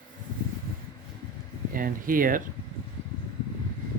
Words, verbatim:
and here